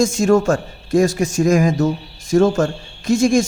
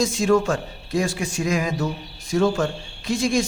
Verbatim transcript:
सिरों पर, के उसके सिरे हैं दो, सिरों पर कीजिएगा